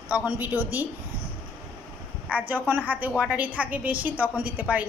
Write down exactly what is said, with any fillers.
তখন ভিডিও দিই, আর যখন হাতে অর্ডারই থাকে বেশি তখন দিতে পারি